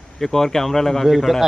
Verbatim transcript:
एक और कैमरा लगा के खड़ा है।